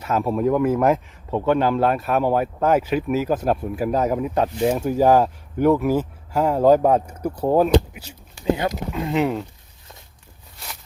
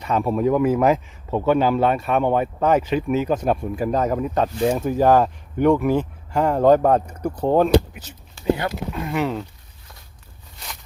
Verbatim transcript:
ถามผมมาเยอะว่ามีไหมผมก็นำร้านค้ามาไว้ใต้คลิปนี้ก็สนับสนุนกันได้ครับวันนี้ตัดแดงสุยาลูกนี้ห้าร้อยบาททุกคนนี่ครับ